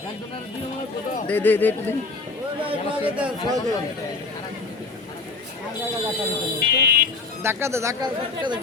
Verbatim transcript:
দে দে দে দে ধাক্কা দে ধাক্কা